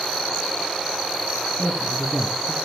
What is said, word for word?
Okay,